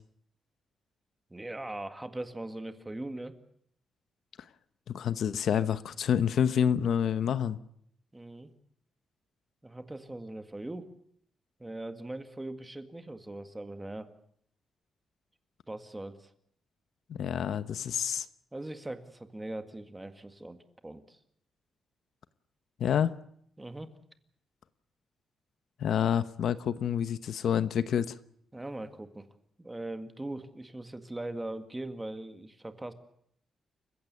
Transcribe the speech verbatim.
Ja, hab erst mal so eine For You, ne? Du kannst es ja einfach kurz in fünf Minuten äh, machen. Mhm. Hab erst mal so eine For You. Ja, also meine For You besteht nicht aus sowas, aber naja, was soll's. Ja, das ist, Also ich sag, das hat negativen Einfluss und Punkt. ja, Mhm. ja, mal gucken, wie sich das so entwickelt. Ja, mal gucken. Ähm, du, ich muss jetzt leider gehen, weil ich verpasse